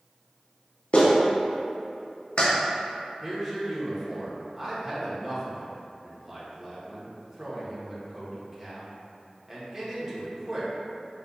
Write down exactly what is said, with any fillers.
Here's your uniform. I've had enough of it, replied Gladwin, throwing him the coat and cap. And get into it quick.